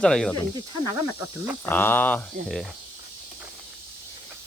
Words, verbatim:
잖아 이게 이제 차 나가면 또 들렀어. 아 예.